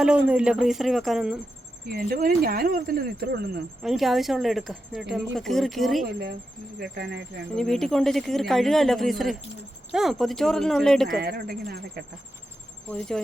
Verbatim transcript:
ഒന്നുമില്ല ഫ്രീസറിൽ വെക്കാനൊന്നും. എന്റെ പോലെ ഞാൻ ഓർത്തില്ല ഇത്ര ഉണ്ടെന്ന്. എനിക്ക് ആവശ്യമുള്ള എടുക്കാം എന്നിട്ട് നമുക്ക് കീറി കീറി ഇനി വീട്ടിൽ കൊണ്ടുവച്ച് കീറി കഴുകാമല്ലോ ഫ്രീസറിൽ. ആ പൊതിച്ചോറിനുള്ള എടുക്കാം. പൊതിച്ചോറ്